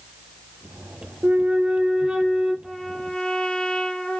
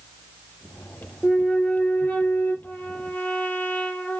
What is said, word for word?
(no speech)